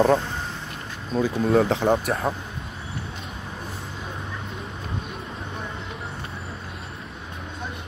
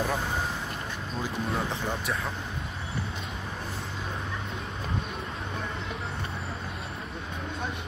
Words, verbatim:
مرة نوريكم الدخلة تاعها.